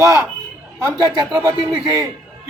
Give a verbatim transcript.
आमच्या छत्रपतींविषयी